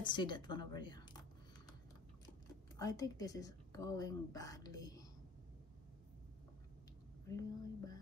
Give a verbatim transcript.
Let's see that one over here. I think this is going badly. Really bad.